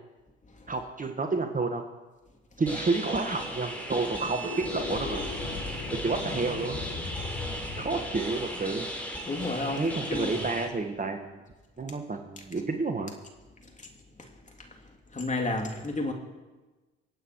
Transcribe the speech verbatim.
Học chưa nói tiếng Anh thôi đâu, chi phí khóa học nha, tôi còn không được tiết sổ nữa rồi. Tôi chịu bắt là heo luôn, khó chịu thật sự. Đúng rồi ông thấy không, cái người data thì hiện tại nó nó là dự tính không ạ? Hôm nay làm nói chung là